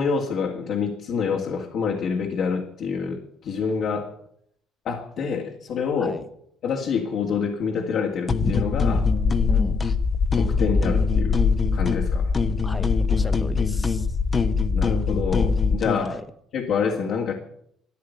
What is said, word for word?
要素が、みっつの要素が含まれているべきであるっていう基準があって、それを正しい構造で組み立てられてるっていうのが得点になるっていう感じですか？はい、おっしゃる通りです。なるほど。じゃあ、はい、結構あれですね、なんか